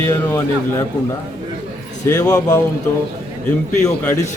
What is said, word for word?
అనేది లేకుండా సేవాభావంతో ఎంపీ ఒక అడిషనల్